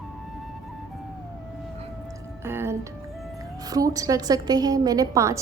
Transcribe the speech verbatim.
And fruits रख सकते हैं। मैंने पाँच